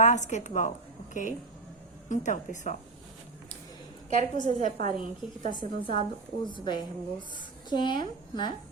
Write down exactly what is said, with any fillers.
basquetebol, ok? Então, pessoal, quero que vocês reparem aqui que tá sendo usado os verbos can, né?